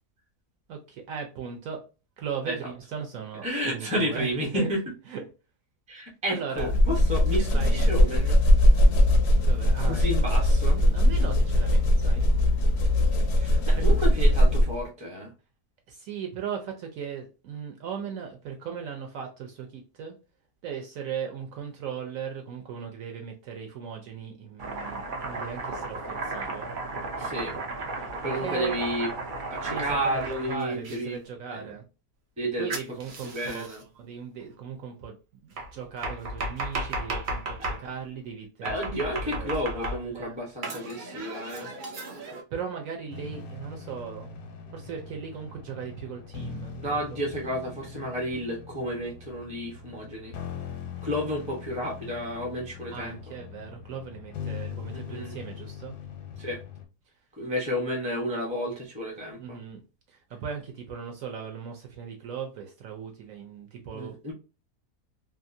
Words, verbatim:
Ok, eh, appunto, Clover e Esatto. Grimstone sono i primi Sono i primi. due. Ecco, Allora, posso mischiare Showman dove? Ah, così in basso. a me no, sinceramente, sai. Eh, comunque anche è tanto forte, eh. Sì, però il fatto che mh, Omen, per come l'hanno fatto il suo kit, deve essere un controller, comunque uno che deve mettere i fumogeni in modo da anche essere offensivo. Sì. Comunque Eh, devi devi saper accecarli, giocare, devi saper devi... giocare. Devi dare Poi devi comunque un bene. po', devi, devi comunque un po' giocare con i tuoi nemici, devi un po' giocarli, devi Beh, oddio, anche tenere Clover comunque è spalle. abbastanza aggressiva, eh. Però magari lei, non lo so, forse perché lei comunque gioca di più col team. No, oddio, sai cosa? Forse magari il come mettono lì i fumogeni. Clover è un po' più rapida, Omen ci vuole tempo. Anche, è vero, Clover ne mette, lo mette due Mm. insieme, giusto? Sì. Invece Omen una alla volta ci vuole tempo. Mm. Ma poi anche tipo, non lo so, la, la mossa fine di Clover è strautile in tipo Mm.